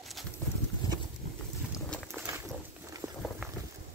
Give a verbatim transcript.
(no speech)